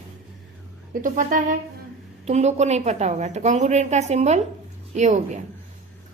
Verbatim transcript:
ये तो पता है, तुम लोग को नहीं पता होगा। तो कॉन्ग्रुएंट का सिंबल ये हो गया।